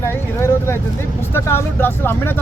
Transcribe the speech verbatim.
ఇరవై రోజులు అవుతుంది. పుస్తకాలు డ్రెస్సులు అమ్మిన